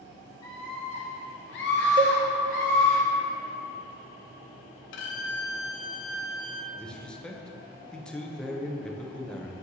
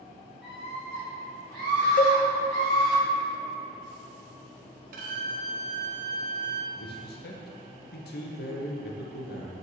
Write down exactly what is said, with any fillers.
Disrespect, the two vary in biblical narrative.